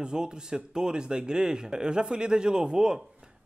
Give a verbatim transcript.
os outros setores da igreja. Eu já fui líder de louvor